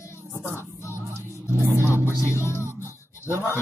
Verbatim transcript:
Apa? Mama apa sih?